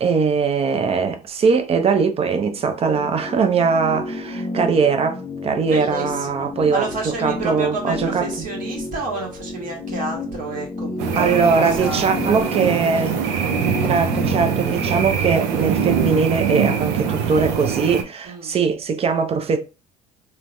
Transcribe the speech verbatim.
E sì, e da lì poi è iniziata la, la mia carriera. Carriera, Bellissimo. poi Ma lo ho facevi proprio giocato, ho come giocato. professionista o lo facevi anche altro e comunque Allora, diciamo osservavi? che, certo, certo, diciamo che nel femminile e anche tuttora è così, Mm. sì, si chiama